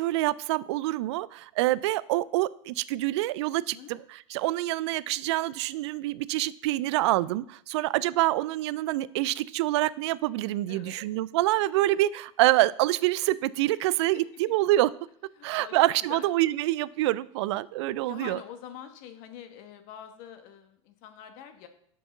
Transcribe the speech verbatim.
şöyle yapsam olur mu? Eee, ve o o içgüdüyle yola Hı çıktım. hı. İşte, onun yanına yakışacağını düşündüğüm bir bir çeşit peyniri aldım. Sonra acaba onun yanında ne eşlikçi olarak ne yapabilirim diye Evet. düşündüm falan ve böyle bir, eee, alışveriş sepetiyle kasaya gittiğim oluyor Ay, ve çok akşama da güzel. o yemeği yapıyorum falan. Öyle oluyor. Şahane. O zaman şey, hani, eee, bazı, ımm, insanlar der ya